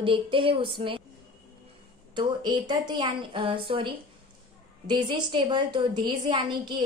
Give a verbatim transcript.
देखते हैं उसमें। तो एतत् यानी सॉरी दिस इज टेबल, तो दिस यानी कि